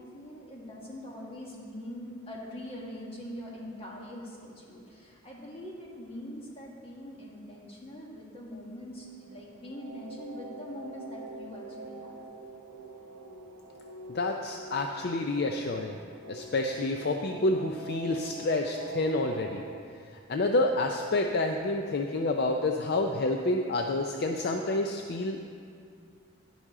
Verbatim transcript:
feel it doesn't always mean uh, rearranging your entire schedule. I believe it means that being intentional with the moments, like being intentional with the moments that you actually have. That's actually reassuring, especially for people who feel stretched thin already. Another aspect I've been thinking about is how helping others can sometimes feel